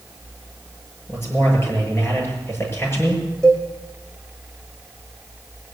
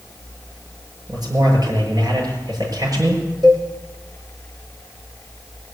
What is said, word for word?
What's more, the Canadian added, if they catch me,